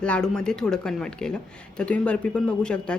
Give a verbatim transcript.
लाडूमध्ये थोडं कन्वर्ट केलं. तर तुम्ही बर्फी पण बघू शकता